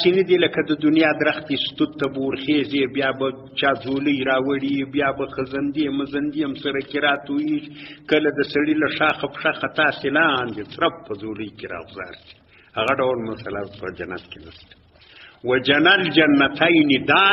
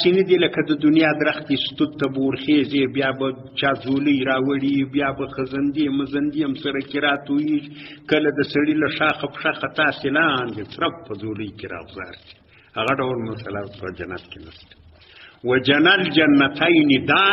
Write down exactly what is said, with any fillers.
شنیدی لکه د دنیا درختی ستود ته به ورخیږي بیا به چا ځولۍ راوړي بیا به خزندې مزندې هم سره کې راتویږي کله د سړي له شاخه پښه خطا سي لاندې څرپ په ځولۍ کې راغځار شي هغه ډول مسله په جنت کې نشته وجنل جنتین دا